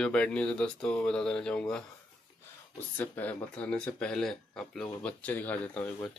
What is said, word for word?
जो bad news है दोस्तों बता देना चाहूँगा, उससे बताने से पहले आप लोगों को बच्चे दिखा देता हूँ एक बार।